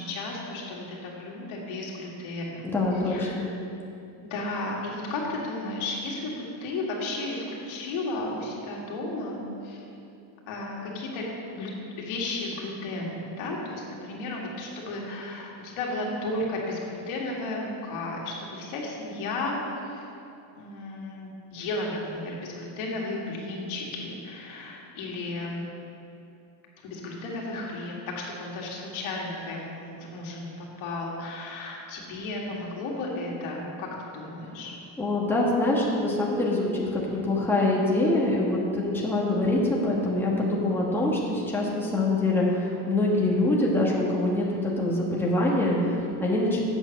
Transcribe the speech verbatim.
часто, что вот это блюдо безглютеновое. Да, точно. Да, и вот как ты думаешь, если бы ты вообще исключила у себя дома, а, какие-то глют вещи с глютеном, да, то есть, например, вот чтобы у тебя была только безглютеновая мука, и чтобы вся семья, м, ела, например, безглютеновые блинчики или безглютеновый хлеб, так, чтобы он даже случайно твоему муж мужу не попал. Тебе помогло бы это? Как ты думаешь? О да, знаешь, это на самом деле звучит как неплохая идея. И вот ты начала говорить об этом, я подумала о том, что сейчас на самом деле многие люди, даже у кого нет вот этого заболевания, они начи